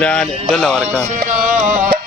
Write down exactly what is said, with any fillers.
Dalla warka.